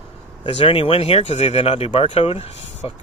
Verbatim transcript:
Is there any win here? Because they did not do barcode? Fuck.